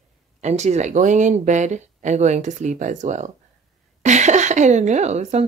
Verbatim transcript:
And she's like going in bed and going to sleep as well. I don't know. Some